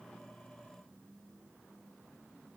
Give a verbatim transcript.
(no speech)